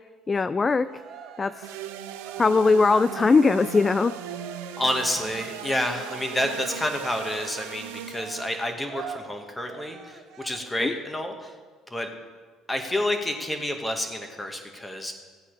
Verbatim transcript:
you know, at work, that's probably where all the time goes, you know? Honestly, yeah. I mean that that's kind of how it is. I mean, because I I do work from home currently, which is Mhm. great and all, but I feel like it can be a blessing and a curse because